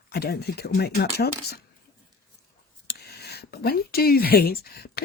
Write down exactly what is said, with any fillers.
I don't think it will make much odds. But when you do these,